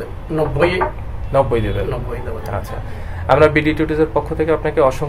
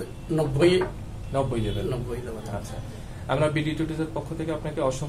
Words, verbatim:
নব্বই নব্বই দেবেন। নব্বই দেবেন। আচ্ছা, আমরা বিডি টিউটোরিয়ালের পক্ষ থেকে আপনাকে অসংখ্য